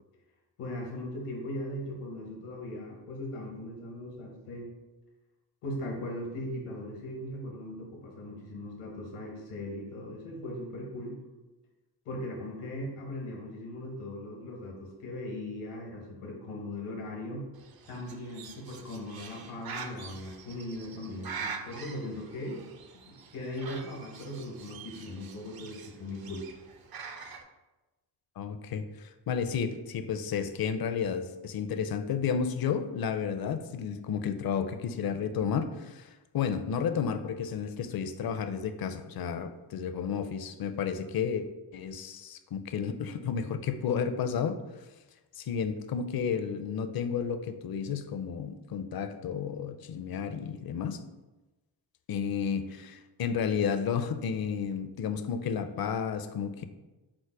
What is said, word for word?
Pues hace mucho tiempo ya, de hecho, cuando eso todavía pues estaban comenzando a usarse, pues tal cual los digitadores y recuerdo que me tocó pasar muchísimos datos a Excel y todo eso y fue súper cool porque era como que aprendía muchísimo de todos los, los datos que veía, era súper cómodo el horario, también súper cómoda la paga, me daban la comida, también esas cosas, yo siento que, que de ahí a pagar, pero con una oficina un poco de es muy cool. Ok, vale, sí, sí, pues es que en realidad es, es interesante. Digamos, yo, la verdad, sí, como que el trabajo que quisiera retomar, bueno, no retomar porque es en el que estoy, es trabajar desde casa, o sea, desde el home office, me parece que es como que lo mejor que pudo haber pasado. Si bien como que el- no tengo lo que tú dices como contacto, chismear y demás, eh, en realidad lo, eh, digamos como que la paz, como que